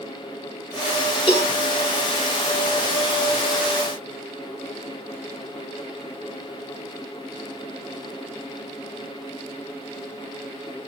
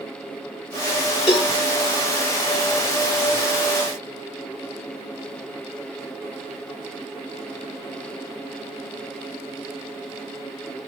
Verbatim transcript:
(no speech)